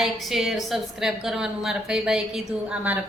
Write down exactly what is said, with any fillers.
Like share subscribe કરવાનું મારા ફઈબાએ કીધું. આ મારા